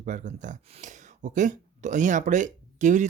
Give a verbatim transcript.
ભાગાકાર ઘનતા. ઓકે, તો અહીંયા આપણે કેવી રીતે